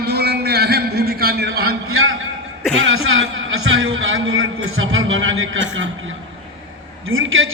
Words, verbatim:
आंदोलन में अहम भूमिका निर्वहन किया और असहयोग आंदोलन को सफल बनाने का काम किया। उनके